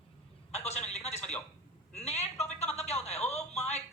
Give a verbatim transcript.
हर question में लिखना जिसमें दिया हो। नेट प्रॉफिट का मतलब क्या होता है? Oh my